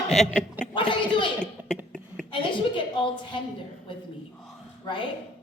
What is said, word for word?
What are you doing? And then she would get all tender with me, right?